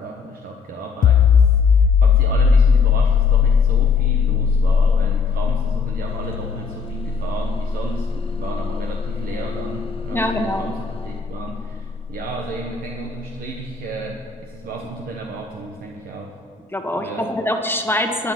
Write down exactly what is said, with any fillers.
Tag in der Stadt gearbeitet. Das hat sie alle ein bisschen überrascht, dass doch nicht so viel los war, weil die Trams, also die haben alle doppelt so viel gefahren wie sonst, die waren aber relativ leer dann, als ja, genau. die Trams unterwegs waren. Ja, also ich denke, unterm Strich äh, war es unter den Erwartungen, das denke ich auch. Ich glaube auch. Ich glaube, auch die Schweizer